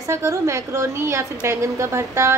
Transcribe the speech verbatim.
ऐसा करो मैक्रोनी या फिर बैंगन का भरता